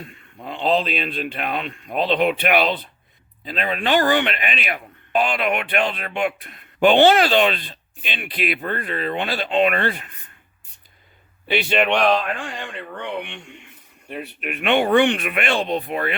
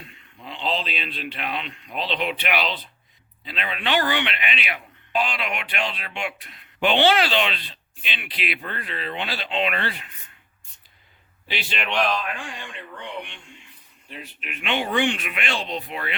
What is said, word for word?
all the inns in town, all the hotels, and there was no room at any of them. All the hotels are booked. But one of those innkeepers, or one of the owners, they said, well, I don't have any room. There's, there's no rooms available for you.